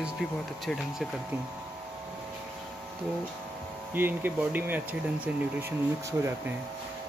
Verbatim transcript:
भी बहुत अच्छे ढंग से करती हैं। तो ये इनके बॉडी में अच्छे ढंग से न्यूट्रिशन मिक्स हो जाते हैं